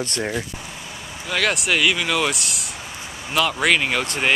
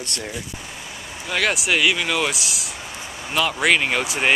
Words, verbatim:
There. I gotta say, even though it's not raining out today,